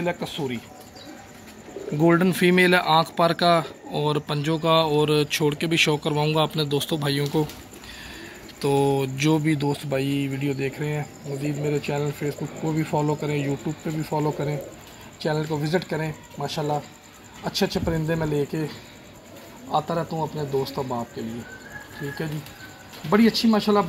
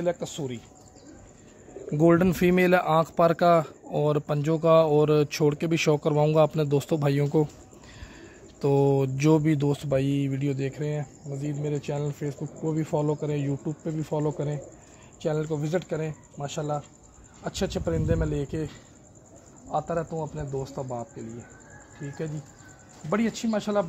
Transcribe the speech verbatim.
कसूरी golden female है, आँख पर का और पंजों का, और छोड़ के भी शो करवाऊंगा अपने दोस्तों भाइयों को। तो जो भी दोस्त भाई वीडियो देख रहे हैं, मज़ीद मेरे चैनल फेसबुक को भी फॉलो करें, यूट्यूब पे भी फॉलो करें, चैनल को विज़िट करें। माशाल्लाह अच्छे अच्छे परिंदे मैं लेके आता रहता हूँ अपने दोस्त और बाप के लिए। ठीक है जी, बड़ी अच्छी माशाल्लाह